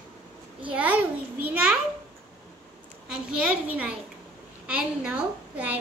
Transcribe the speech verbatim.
Here Vinayak and here Vinayak. And now I